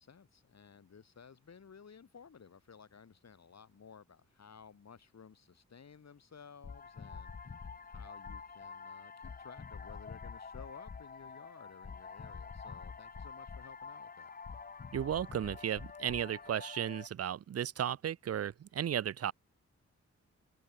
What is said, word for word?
sense. And this has been really informative. I feel like I understand a lot more about how mushrooms sustain themselves and how you can uh, keep track of whether they're going to show up in your yard or in your area. So thank you so much for helping out with that. You're welcome. If you have any other questions about this topic or any other topic,